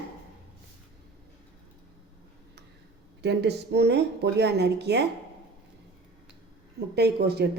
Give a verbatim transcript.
ரெண்டு ஸ்பூனு பொடியாக நறுக்கிய முட்டைக்கோஸ் எடுத்து